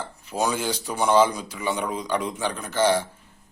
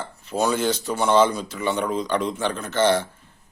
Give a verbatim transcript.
ఫోన్లు చేస్తూ మన వాళ్ళు మిత్రులు అందరూ అడుగు అడుగుతున్నారు కనుక